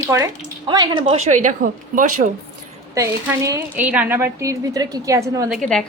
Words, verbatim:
করে আমার এখানে বসো, এই দেখো বসো। তো এখানে এই রান্নাবাটির ভিতরে কি কি আছে তোমাদেরকে দেখা।